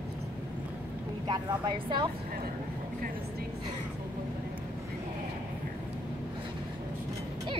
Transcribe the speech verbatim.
You got it all by yourself? It kind of stinks.